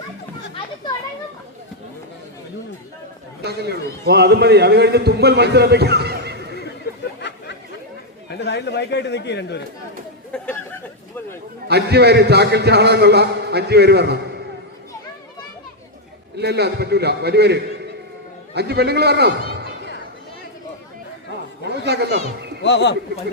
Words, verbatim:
അത് മതി. അത് കഴിഞ്ഞ് തുമ്മൽ മത്സരത്തേക്ക് എന്റെ സൈഡിൽ ബൈക്കായിട്ട് നിൽക്കുക രണ്ടുപേരും. അഞ്ചു പേര് ചാക്കിൽ ചാടാനുള്ള അഞ്ചു പേര് വരണം. ഇല്ല ഇല്ല അത് പറ്റൂല. വലിയവര് അഞ്ചു പെണ്ണുങ്ങൾ വരണം. ചാക്കല്ല